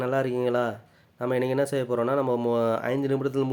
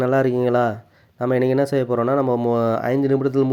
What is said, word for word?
நல்லா இருக்கீங்களா? நம்ம இன்றைக்கி என்ன செய்ய போகிறோம்னா, நம்ம ஐந்து நிமிடத்தில்